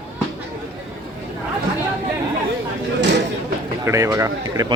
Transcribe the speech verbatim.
इकडे बघा, इकडे पण